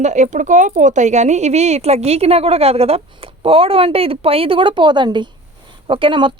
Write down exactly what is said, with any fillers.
ఎప్పుడుకో పోతాయి, కానీ ఇవి ఇట్లా గీకినా కూడా కాదు కదా పోవడం, అంటే ఇది పైది కూడా పోదండి. ఓకేనా, మొత్తం